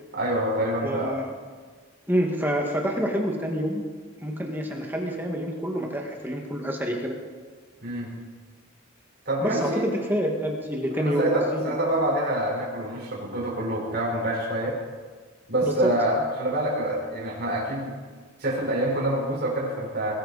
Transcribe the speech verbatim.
ايوه تقريبا ده. امم ف... فده هيبقى حلو لتاني يوم. ممكن ايه عشان نخلي فاهم اليوم كله متاحف، اليوم كله اثري كده. امم طب بس اعتقد ده ماشي. كفايه اللي تاني بس يوم ساعتها قصدي. ساعتها بقى بعدها ناكل ونشرب الجو كله وبتاع ونريح شويه. بس بالظبط. آه، خلي بالك، آه، يعني احنا اكيد شايف الايام كلها مبوظه وكده، فانت